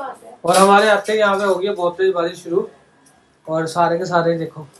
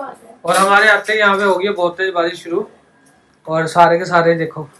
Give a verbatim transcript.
और हमारे आते यहाँ पे हो गई बहुत तेज बारिश शुरू और सारे के सारे देखो